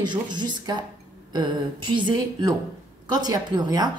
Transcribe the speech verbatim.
jours jusqu'à euh, puiser l'eau. Quand il n'y a plus rien,